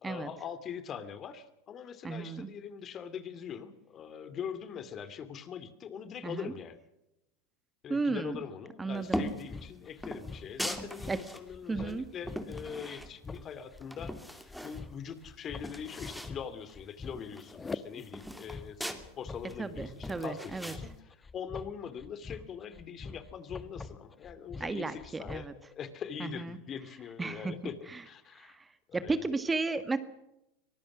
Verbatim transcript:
Aaa, Evet. altı yedi tane var ama Hı mesela, işte, hı. diyelim dışarıda geziyorum, aaa, gördüm mesela bir şey hoşuma gitti, onu direkt Hı alırım hı. yani. Direkt gider Hımm, alırım onu. Yani anladım. sevdiğim için eklerim bir şeye. Zaten, hani, Ya insanların Hı hı. özellikle, eee, yetişkinlik hayatında bu vücut şeyleri değişiyor. İşte, kilo alıyorsun ya da kilo veriyorsun, işte, ne bileyim, eee, spor E, salonuna tabii, gidiyorsun, işte, tabii, kas yapıyorsun. evet. Onunla uymadığında sürekli olarak bir değişim yapmak zorundasın ama yani o A, yüzden yedi sekiz illaki, tane evet. Hı iyidir hı. diye düşünüyorum yani. Ya, peki bir Aynen. şeyi me